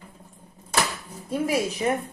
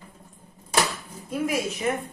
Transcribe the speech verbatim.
Invece